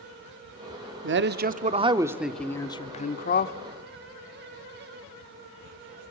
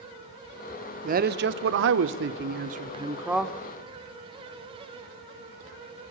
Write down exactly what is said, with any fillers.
"That is just what I was thinking," answered Pencroft.